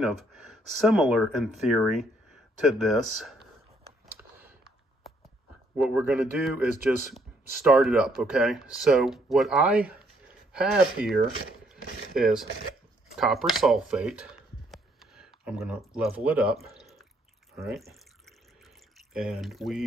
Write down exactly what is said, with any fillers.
of similar in theory to this. What we're going to do is just start it up, okay? So what I have here is copper sulfate. I'm going to level it up, all right? And we